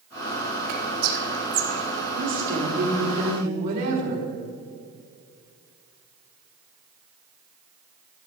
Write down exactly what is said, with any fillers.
Standing, nothing, whatever.